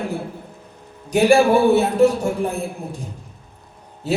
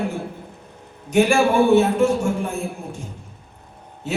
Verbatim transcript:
गेल्या भाऊ ऑटोच भरला एक मोठी